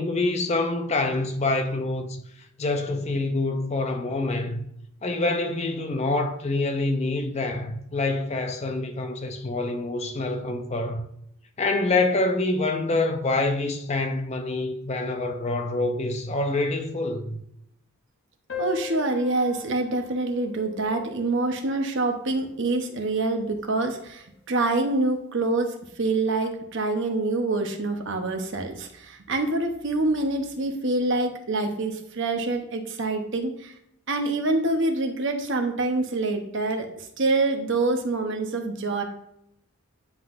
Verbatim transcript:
We sometimes buy clothes just to feel good for a moment, even if we do not really need them, like fashion becomes a small emotional comfort. And later we wonder why we spent money when our wardrobe is already full. Oh, sure, yes, I definitely do that. Emotional shopping is real because trying new clothes feel like trying a new version of ourselves. And for a few minutes, we feel like life is fresh and exciting. And even though we regret sometimes later, still those moments of joy